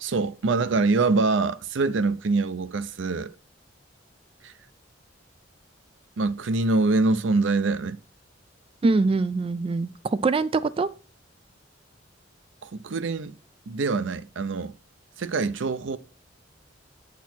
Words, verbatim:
そう。まあだからいわば全ての国を動かす、まあ国の上の存在だよね。うんうんうんうん。国連ってこと？国連ではない。あの、世界諜報